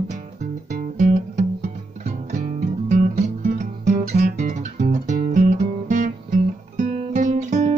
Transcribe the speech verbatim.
(no speech)